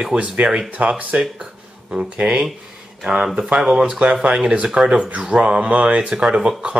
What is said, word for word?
who is very toxic. Okay. Um, the five of Wands clarifying it is a card of drama. It's a card of a